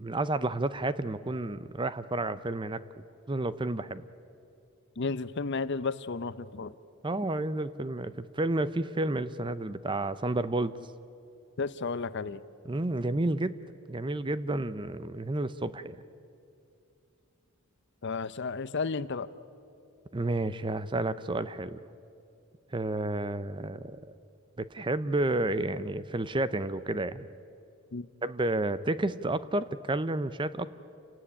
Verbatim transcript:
من اسعد لحظات حياتي لما اكون رايح اتفرج على فيلم هناك، خصوصا لو فيلم بحبه. ينزل فيلم عادل بس ونروح نتفرج. اه ينزل فيلم، في فيلم في فيلم لسه نازل بتاع ساندر بولتس. لسه اقول لك عليه. امم جميل جدا، جميل جدا من هنا للصبح يعني. فاسألني انت بقى. ماشي، هسألك سؤال حلو. أه بتحب يعني في الشاتنج وكده يعني، تحب تكست اكتر، تتكلم شات اكتر،